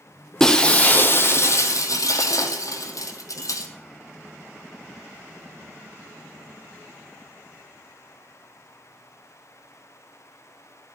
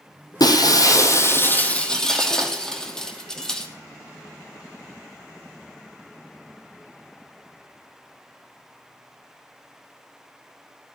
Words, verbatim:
(no speech)